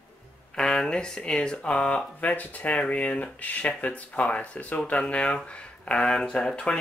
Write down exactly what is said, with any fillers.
And this is our vegetarian shepherd's pie. So it's all done now. Um, so twenty